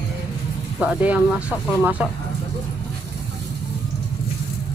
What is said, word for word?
Gak ada yang masak, kalau masak